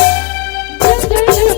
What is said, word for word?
(no speech)